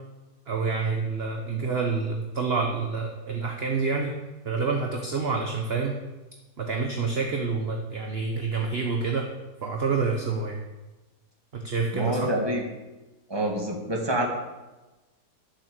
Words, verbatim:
أو يعني ال الجهة اللي بتطلّع ال الأحكام دي يعني، غالبًا هتخصمه علشان فاهم، ما تعملش مشاكل وما يعني الجماهير وكده، فأعتقد هيخصموا يعني. أنت شايف ما كده هو صح؟ تقريبًا، آه بالضبط، بس ع